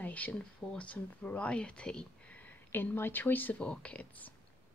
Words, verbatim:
for some variety in my choice of orchids.